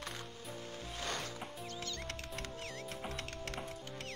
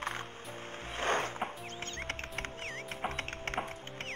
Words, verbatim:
(no speech)